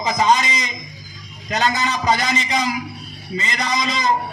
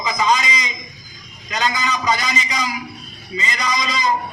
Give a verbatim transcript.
ఒకసారి తెలంగాణ ప్రజానీకం మేధావులు